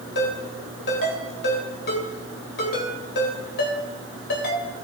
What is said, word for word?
(no speech)